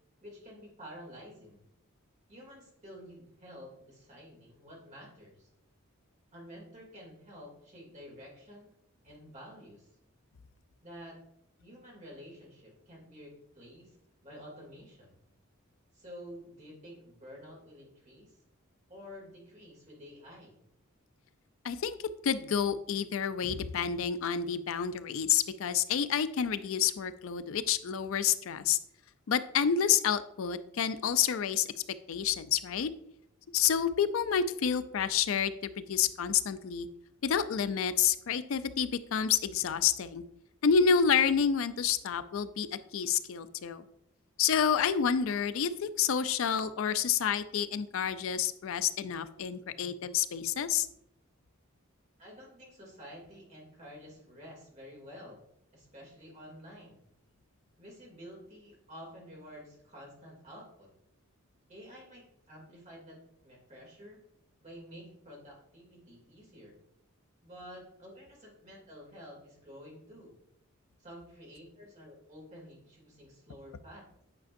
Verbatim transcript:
which can be paralyzing. Humans still need help deciding what matters. A mentor can help shape direction and values. That human relationship can be replaced by automation. So, do you think burnout will increase or decrease with A I? I think it could go either way depending on the boundaries because A I can reduce workload, which lowers stress. But endless output can also raise expectations, right? So people might feel pressured to produce constantly. Without limits, creativity becomes exhausting. And you know, learning when to stop will be a key skill too. So I wonder, do you think social or society encourages rest enough in creative spaces? I don't think society encourages rest very well, especially online. Visibility often rewards constant output. A I might amplify that me- pressure by making productivity easier. But awareness of mental health is growing too. Some creators are openly choosing slower paths.